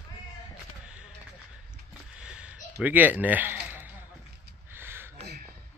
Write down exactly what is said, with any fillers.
We're getting there.